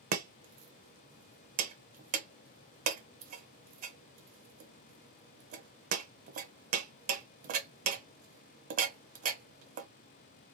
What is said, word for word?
(no speech)